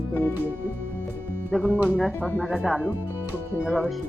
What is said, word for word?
দিয়ে দিয়েছি। দেখুন বন্ধুরা সজনা ডাঁটা আলু খুব সুন্দরভাবে